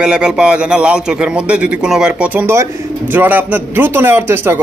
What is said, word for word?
Available পাওয়া যায় না। লাল চোখের মধ্যে যদি কোনো ভাই পছন্দ হয় জোড়াটা আপনি দ্রুত নেওয়ার চেষ্টা করুন।